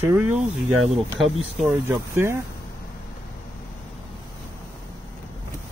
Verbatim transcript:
cereals. You got a little cubby storage up there.